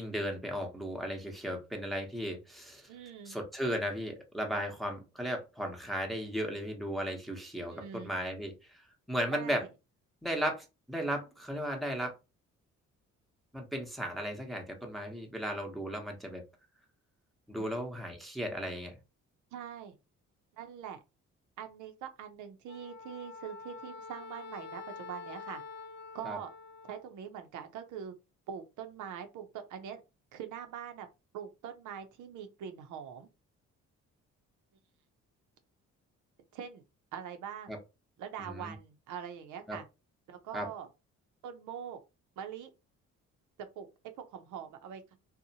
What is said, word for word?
ยิ่งเดินไปออกดูอะไรเขียว ๆ เป็นอะไรที่ อืม สดชื่นนะพี่ ระบายความ เขาเรียกผ่อนคลายได้เยอะเลยพี่ ดูอะไรเขียว อืๆ กับต้นไม้ม อะพี่ เหมือนใชมันแบบ่ ได้รับ ส ได้รับ เขาเรียกว่าได้รับ มันเป็นสารอะไรสักอย่างจากต้นไม้พี่ เวลาเราดูแล้วมันจะแบบ ดูแล้วหายเครียด อะไรอย่างเงี้ย ใช่ นั่นแหละ อันนี้ก็อันหนึ่งที่ ที่ซื้อที่ ที่สร้างบ้านใหม่ ณ ปัจจุบันเนี้ยค่ะ ก็ครับ ใช้ตรงนี้เหมือนกัน ก็คือปลูกต้นไม้ ปลูกต้น อันเนี้ยคือหน้าบ้านน่ะปลูกต้นไม้ที่มีกลิ่นหอม อืม เช่น อะไรบ้าง ครับ ระดอืาอฮึ วัลย์ อะไรอย่างเงี้ยคครับ ่ะ แล้วก็ครับ ต้นโมก มะลิ จะปลูกไอ้พวกหอม ๆ อะเอาไว้ ค